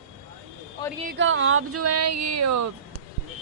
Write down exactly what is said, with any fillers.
और ये का आप जो है ये